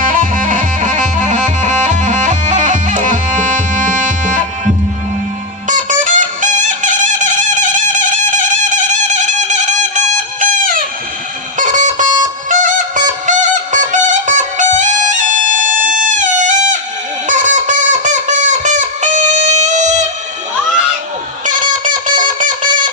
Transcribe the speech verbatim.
(no speech)